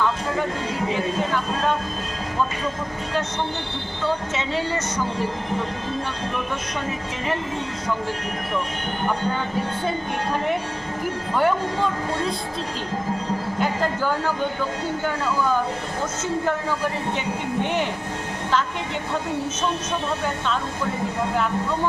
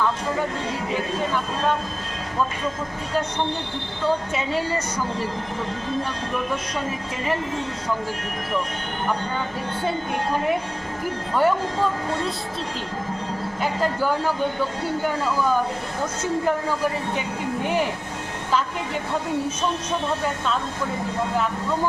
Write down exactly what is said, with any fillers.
আপনারা যদি দেখবেন, আপনারা পত্রপত্রিকার সঙ্গে যুক্ত, চ্যানেলের সঙ্গে যুক্ত, বিভিন্ন দূরদর্শনের চ্যানেলগুলির সঙ্গে যুক্ত, আপনারা দেখছেন যে এখানে কি ভয়ঙ্কর পরিস্থিতি। একটা জয়নগর, দক্ষিণ জয়নগর, পশ্চিম জয়নগরের যে একটি মেয়ে, তাকে যেভাবে নৃশংসভাবে তার উপরে যেভাবে আক্রমণ